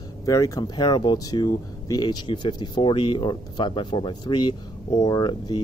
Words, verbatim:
very comparable to the H Q fifty forty or the five by four by three or the